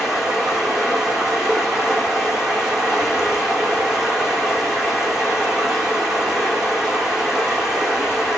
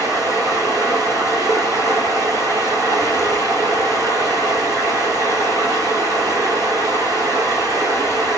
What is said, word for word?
(no speech)